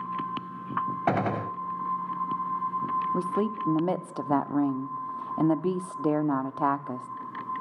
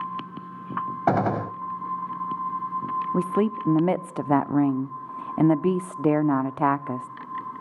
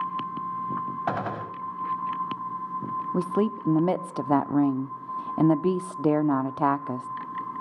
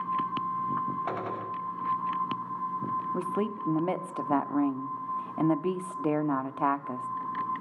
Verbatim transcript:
We sleep in the midst of that ring, and the beasts dare not attack us.